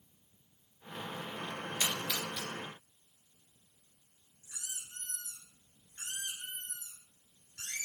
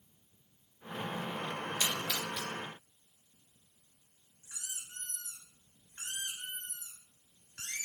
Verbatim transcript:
(no speech)